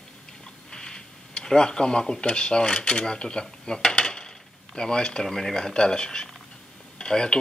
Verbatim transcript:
Rahkamaku tässä on. Kyllä vähän tuota, no, tämä maistelu meni vähän tällaiseksi.